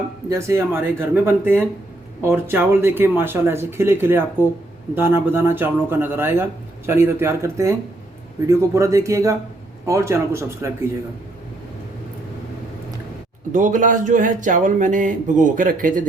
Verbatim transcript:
जैसे हमारे घर में बनते हैं। और चावल देखें माशाल्लाह ऐसे खिले खिले आपको दाना बदाना चावलों का नज़र आएगा। चलिए तो तैयार करते हैं, वीडियो को पूरा देखिएगा और चैनल को सब्सक्राइब कीजिएगा। दो गिलास जो है चावल मैंने भिगो के रखे थे।